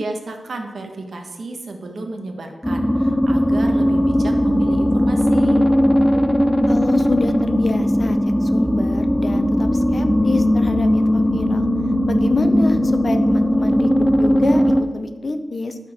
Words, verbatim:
Biasakan verifikasi sebelum menyebarkan agar lebih bijak memilih informasi. Kalau sudah terbiasa cek sumber dan tetap skeptis terhadap info viral, bagaimana supaya teman-teman di grup juga ikut lebih kritis